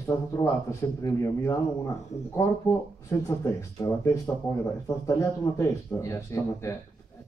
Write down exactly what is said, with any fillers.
È stata trovata sempre lì a Milano una, un corpo senza testa, la testa poi era, è stata tagliata una testa. Yeah, sì,